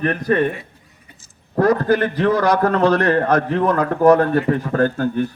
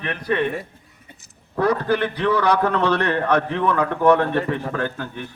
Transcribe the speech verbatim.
గెలిచి కోర్టుకెళ్ళి జీవో రాకన్నా మొదలే ఆ జీవోని అడ్డుకోవాలని చెప్పేసి ప్రయత్నం చేసి